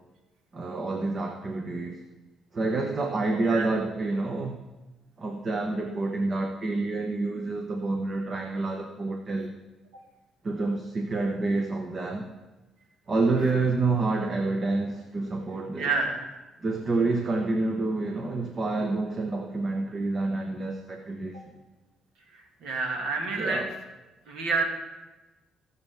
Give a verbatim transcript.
uh, all these activities. So I guess the ideas are, you know, of them reporting that alien uses the Bermuda Triangle as a portal to the secret base of them. Although there is no hard evidence to support this, the stories continue to, you know, inspire books and documentaries and endless speculation. Yeah, I mean, like, Yeah, we are